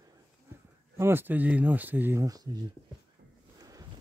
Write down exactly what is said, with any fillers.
नमस्ते जी, नमस्ते जी, नमस्ते जी।